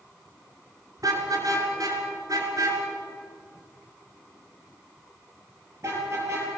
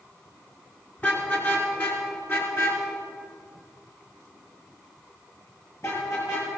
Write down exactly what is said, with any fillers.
(no speech)